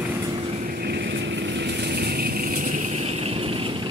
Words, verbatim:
(no speech)